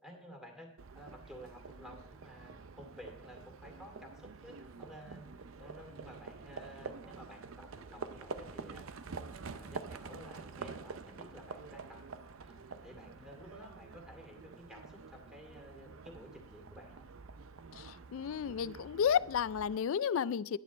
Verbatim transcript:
Á, nhưng mà bạn ơi, ơ, mặc dù là học thuộc lòng nhưng mà công việc là cũng phải có cảm xúc chứ, nên là nên nên nhưng mà bạn, a, nếu mà bạn tập đọc như vậy thì, à, ờ, nhắc nhở là nghe lại và biết là bạn đang tập để bạn, ơ, lúc đó bạn có thể hiện được cái cảm xúc trong cái, ơ, cái buổi trình diễn của bạn hông? Ừm, mình cũng biết rằng là nếu như mà mình chỉ